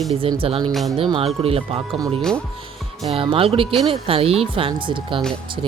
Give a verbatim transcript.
Designs எல்லாம் நீங்கள் வந்து மால்குடியில் பார்க்க முடியும். மால்குடிக்குன்னு தனி ஃபேன்ஸ் இருக்காங்க. சரி,